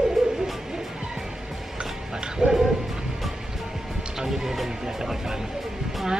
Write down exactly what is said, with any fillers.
เอาอยู่ดีเป็นนักกรรมการ